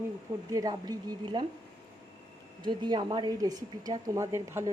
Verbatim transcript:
আমি উপর দিয়ে রাবড়ি দিয়ে দিলাম। যদি আমার এই রেসিপিটা তোমাদের ভালো